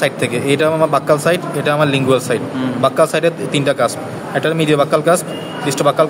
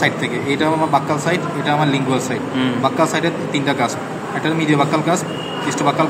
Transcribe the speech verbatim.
Side থেকে এটা আমার বাক্কাল সাইড, এটা আমার লিঙ্গুয়াল সাইড। বাক্কাল সাইডে তিনটা কাস্প, একটা মিডিও বাক্কাল কাস্প, ডিস্টো বাক্কাল